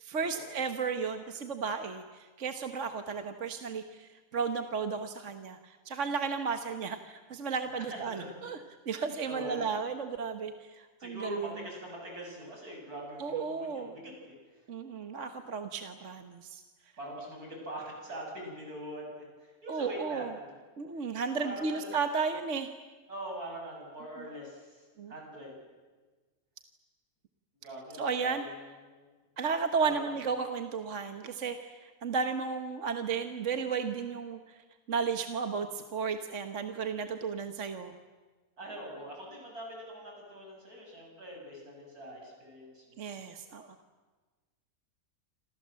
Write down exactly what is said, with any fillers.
First ever yun kasi babae, kaya sobra ako talaga personally, proud na proud ako sa kanya. Tsaka ang laki ng muscle niya, mas malaki pa dun sa ano, 'di ba sa ibang Oo. lalaki 'no, grabe, ang Siguro galing. matigas na matigas siya kasi grabe yung Oo, tinutukoy niya, bigat, eh. mm, nakaka-proud siya, promise. Parang mas mabigat pa ata sa atin yung binubuhat niya, yung sa weight Oo, natin. mm, hundred Parang kilos ano ata yun, eh. oo, parang ano, more or less Hmm. hundred. Grabe So 'no, ayan, grabe yung ang nakakatuwa naman ikaw kakwentuhan kasi ang dami mong ano din, very wide din yung knowledge mo about sports, eh, ang dami ko rin natutunan sa'yo. Ay, oo, ako din madami din akong natutunan sa'yo siyempre based na din sa experience mo. Yes, oo.